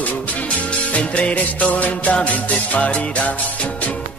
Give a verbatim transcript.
Mentre il resto lentamente sparirà.